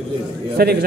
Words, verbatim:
Please, yeah.